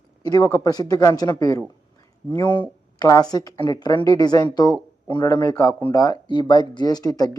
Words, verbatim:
ఇది ఒక ప్రసిద్ధిగాంచిన పేరు. న్యూ, క్లాసిక్ అండ్ ట్రెండీ డిజైన్తో ఉండడమే కాకుండా ఈ బైక్ జిఎస్టీ తగ్గి